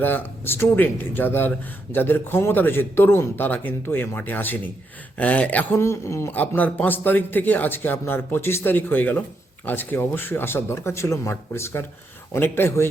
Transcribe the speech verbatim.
Student যাদের যাদের ক্ষমতা রয়েছে তরুণ তারা কিন্তু এ মাঠে আসেনি। এখন আপনার পাঁচ তারিখ থেকে আজকে আপনার পঁচিশ তারিখ হয়ে গেল, আজকে অবশ্যই আসার দরকার ছিল, মাঠ পরিষ্কার অনেকটাই হয়ে